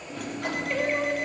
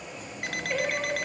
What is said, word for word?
(no speech)